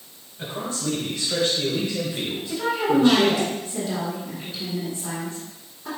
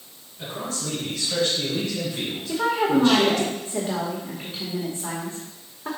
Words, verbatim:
Across Levy stretched the Elysian fields. If I had a moment, said Dolly after ten minutes' silence.